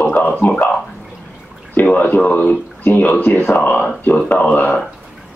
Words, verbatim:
么高这么高，结果就经由介绍啊，就到了